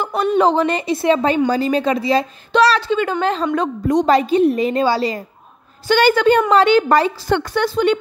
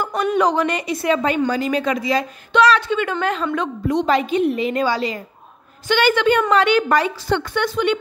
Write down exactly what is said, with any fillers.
तो उन लोगों ने इसे अब भाई मनी में कर दिया है। तो आज की वीडियो में हम लोग ब्लू बाइक ही लेने वाले हैं। सो गाइस अभी हमारी बाइक सक्सेसफुली